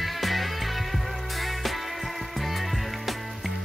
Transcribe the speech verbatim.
(no speech)